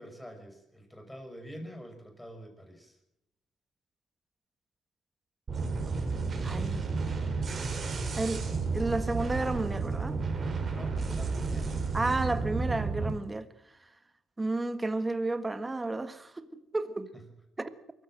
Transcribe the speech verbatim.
Versalles, ¿el Tratado de Viena o el Tratado de París? El, la Segunda Guerra Mundial, ¿verdad? Ah, la Primera Guerra Mundial. Mm, que no sirvió para nada, ¿verdad?